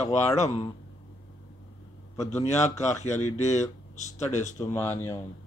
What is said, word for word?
غواړم په دنیا کا خیالي ډېر ستړی ستومان یم